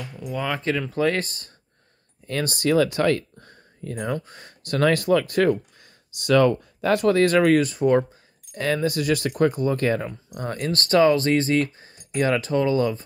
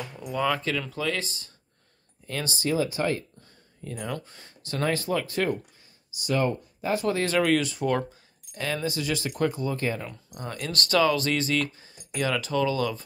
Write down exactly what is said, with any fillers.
lock it in place and seal it tight, you know. It's a nice look, too. So that's what these are used for, and this is just a quick look at them. Uh, install's easy. You got a total of